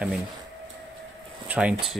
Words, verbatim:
I mean, trying to